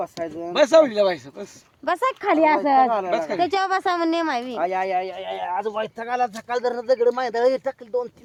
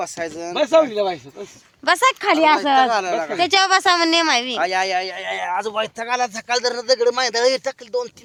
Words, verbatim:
बसायचं बसवलेलं बाईचं बसा खाली असं त्याच्यावर बसा म्हणणे माहिती आज वैताग आला सकाळ जर दगड माहिती टाकली दोन तीन